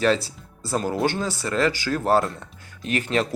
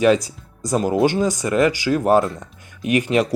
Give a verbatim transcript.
Яйця заморожене, сире чи варене. Їхня